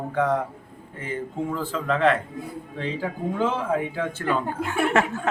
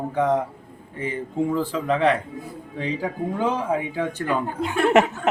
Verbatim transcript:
লঙ্কা এই কুমড়ো সব লাগায়, তো এইটা কুমড়ো আর এটা হচ্ছে লঙ্কা।